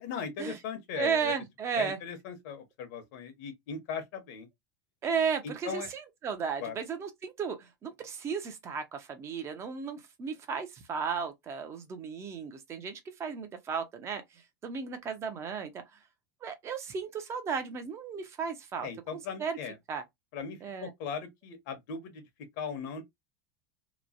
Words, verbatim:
Não, interessante, é é É, é é. interessante essa observação e e encaixa bem. É, porque Então você é sente saudade, claro. mas eu não sinto não preciso estar com a família, não não f me faz falta os domingos, tem gente que faz muita falta, né, domingo na casa da mãe e tal. Eh, eu sinto saudade, mas não me faz É, falta, eu então pra mim considero é, ficar. pra mim ficou É. claro que a dúvida de ficar ou não